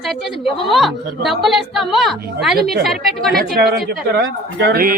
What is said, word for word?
సరిచేసి ఇవ్వము, డబ్బులు ఇస్తాము, అది మీరు సరిపెట్టుకోండి అని చెప్పి చెప్తారు.